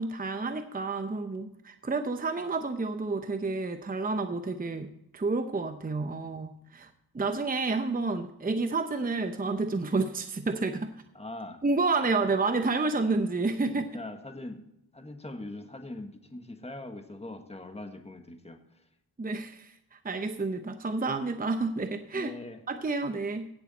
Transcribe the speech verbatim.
다양하니까, 그럼 뭐, 그래도 삼 인 가족이어도 되게 단란하고 되게 좋을 것 같아요. 어. 나중에 한번 애기 사진을 저한테 좀 보내주세요. 제가 아, 궁금하네요. 네, 많이 닮으셨는지. 진짜 사진, 사진첩 요즘 사진 미친 듯이 사용하고 있어서 제가 얼마든지 공유드릴게요. 네, 알겠습니다. 감사합니다. 네. 네. 할게요. 네.